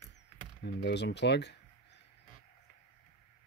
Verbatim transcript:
and those unplug.